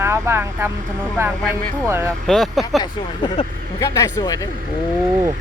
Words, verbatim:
เอาบางกำถนนบางไปทั่วแล้วครับได้สวยครับได้สวยเนี่ยโอ้